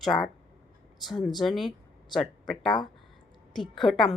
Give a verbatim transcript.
चाट, झणझणीत, चटपटा, तिखट आंबट